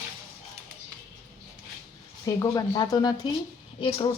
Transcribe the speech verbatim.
ભેગો બંધાતો નથી. એક રોટ